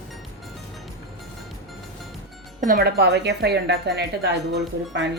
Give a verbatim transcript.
ഇപ്പം നമ്മുടെ പാവയ്ക്ക ഫ്രൈ ഉണ്ടാക്കാനായിട്ട് ഇതാ ഇതുപോലത്തെ ഒരു പാനിൽ